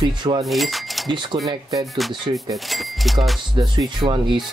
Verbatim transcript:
switch one is disconnected to the circuit because the switch one is